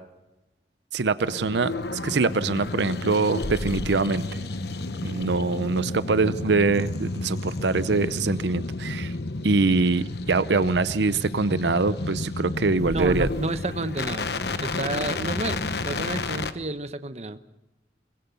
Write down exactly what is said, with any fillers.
Si la persona, es que si la persona, por ejemplo, definitivamente no, no es capaz de, de- de soportar ese, ese sentimiento y, y a- y aún así esté condenado, pues yo creo que igual No, no, debería. no está condenado. Está normal, normal, y él no está condenado.